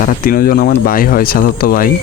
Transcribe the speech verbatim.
তারা তিনজন আমার ভাই হয়, চাচাতো ভাই।